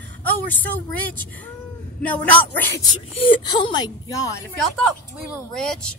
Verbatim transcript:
Oh, we're so rich. No, we're not rich. Oh my god. If y'all thought we were rich,